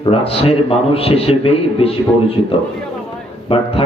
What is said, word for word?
রাজশাহীর মানুষ হিসেবেই বেশি পরিচিত, বাট